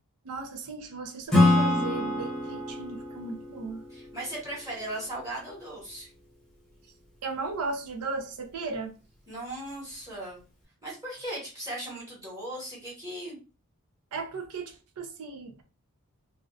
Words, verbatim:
Nossa, sim, se você souber fazer bem feitinho, fica muito boa. Mas você prefere ela salgada ou doce? Eu não gosto de doce, você pira? Nossa. Mas por quê? Tipo, você acha muito doce? O que que... É porque, tipo assim,